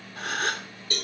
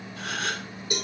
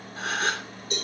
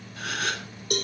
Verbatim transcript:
(no speech)